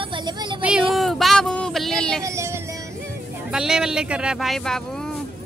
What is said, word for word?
बाबू बल्ले बल्ले बल्ले बल्ले कर रहा है भाई बाबू।